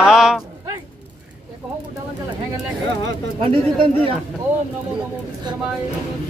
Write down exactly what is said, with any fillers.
हाँ पंडित जी ओम नमो नमो विश्वकर्माय।